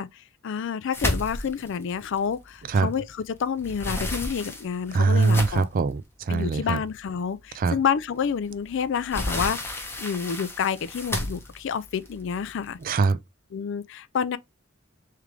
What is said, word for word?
อา ถ้าเกิดว่าขึ้นขนาดเนี้ย เขา คเรขัาไมบ ่ เขาจะต้องมีเวลาไปทุ่มเทกับงาน เขอา ก็เลยลาออก ครับผม ใชไป่อยู่ที่บเลยครั้าบ นเขา ซึ่งครับ บ้านเขาก็อยู่ในกรุงเทพแหละค่ะ แต่ว่าอยู่ อยู่ไกลกับที่หมวกอยู่กับที่ออฟฟิศ อย่างเงี้ยค่ะ ครับ อืม ตอนนั้น